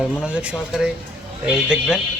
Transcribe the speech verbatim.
মনোযোগ সহকারে দেখবেন।